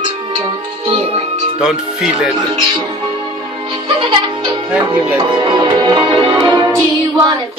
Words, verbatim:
Don't feel it. Don't feel it. I'll let you. And you let. Do you want to